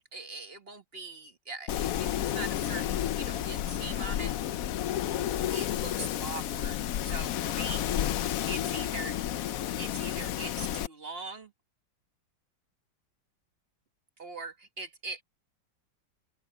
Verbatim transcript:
It, it won't be, yeah, if it's not a certain, you know, team on it, it looks awkward. So for me, it's either, it's either it's too long, or it's, it